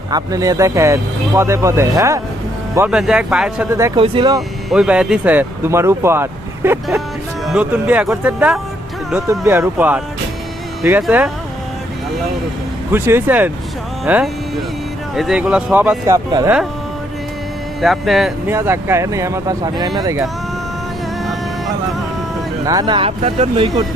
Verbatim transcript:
আপনি নিয়ে দেখেন পদে পদে, হ্যাঁ বলবেন যে এক ভাইয়ের সাথে দেখা হয়েছিল, ওই ভাইয়া দিছে তোমার উপহার। নতুন বিয়ে করছেন না, নতুন বিয়ের উপহার। ঠিক আছে, খুশি হয়েছেন? হ্যাঁ, এই যে এগুলা সব আজকে আপনার। হ্যাঁ, আপনি নিয়ে যাক নেই আমার পাশে, আমি নেমে দেখা। না না, আপনার জন্যই করতে